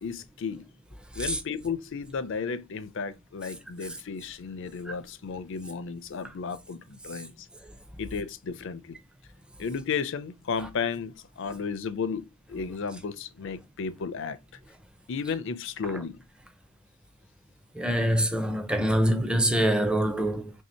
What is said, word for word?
is key. When people see the direct impact, like dead fish in a river, smoky mornings, or blocked drains, it hits differently. Education, campaigns, and visible examples make people act, even if slowly. Yeah, yes, uh, technology plays a role too.